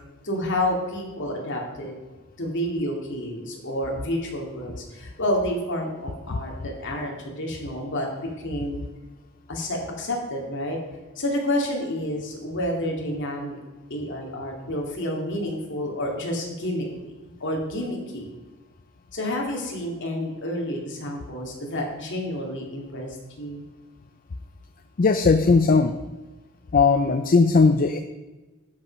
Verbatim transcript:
to how people adapted to video games or virtual worlds. Well, they form of art that aren't traditional but became accept- accepted, right? So the question is whether dynamic A I art will feel meaningful or just gimmick or gimmicky. So have you seen any early examples that genuinely impressed you? Yes, I've seen some. Um, I've seen some J-